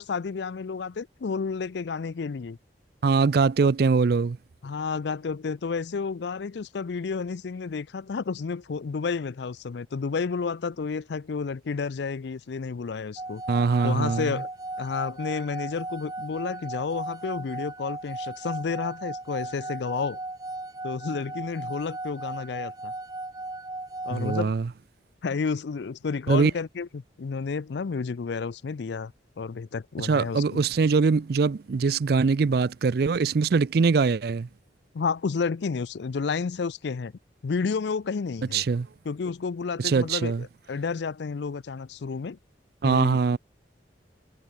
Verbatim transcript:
शादी ब्याह में लोग आते थे ढोल लेके गाने के लिए। हाँ गाते होते हैं वो लोग। हाँ गाते होते हैं, तो वैसे वो गा रही थी, उसका वीडियो हनी सिंह ने देखा था, तो उसने फो- दुबई में था उस समय, तो दुबई बुलवाता तो ये था कि वो लड़की डर जाएगी, इसलिए नहीं बुलाया उसको। हाँ हाँ तो वहां से हाँ। हाँ अपने मैनेजर को ब- बोला कि जाओ वहां पे, वो वीडियो कॉल पे इंस्ट्रक्शंस दे रहा था, इसको ऐसे ऐसे गवाओ। तो उस लड़की ने ढोलक पे वो गाना गाया था, और मतलब वाह। भाई उस, उसको रिकॉर्ड तभी। करके इन्होंने अपना म्यूजिक वगैरह उसमें दिया, और बेहतर अच्छा, बनाया अब उसको। उसने जो भी जो आप जिस गाने की बात कर रहे हो इसमें उस लड़की ने गाया है? हाँ उस लड़की ने, उस जो लाइंस है उसके हैं, वीडियो में वो कहीं नहीं है, अच्छा क्योंकि उसको बुलाते अच्छा तो मतलब अच्छा। डर जाते हैं लोग अचानक शुरू में हाँ कि हाँ।